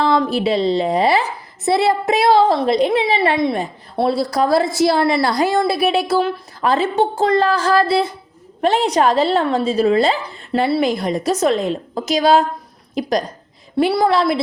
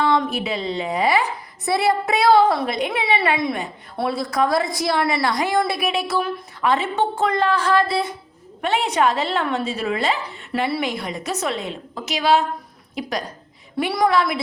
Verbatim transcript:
நாம் இடல்ல. சரியா? பிரயோகங்கள் என்னென்ன நன்மை? உங்களுக்கு கவர்ச்சியான நகை ஒன்று கிடைக்கும், அரிப்புக்குள்ளாகாது. விளங்கிச்சா? அதெல்லாம் வந்து இதில் உள்ள நன்மைகளுக்கு சொல்லலும். ஓகேவா? இப்போ மின்முலாமிடு